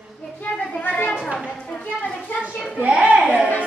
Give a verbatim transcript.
Jak ja będę chciała, jak ja będę chciała się...